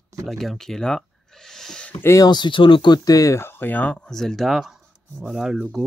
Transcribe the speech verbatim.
la gamme qui est là. Et ensuite sur le côté, rien, Zelda, voilà le logo.